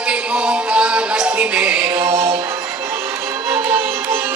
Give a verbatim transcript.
que monta las primero.